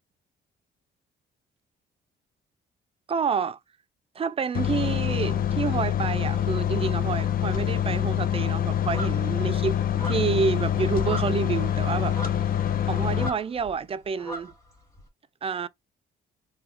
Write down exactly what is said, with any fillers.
ก็ถ้าเป็นที่ที่พลอยไปอะคือจริงๆอะพลอยพลอยไม่ได้ไปโฮมสเตย์เนาะแบบพลอยเห็นในคลิปที่แบบยูทูบเบอร์เขารีวิวแต่ว่าแบบของพลอยที่พลอยเที่ยวอะจะเป็นอ่า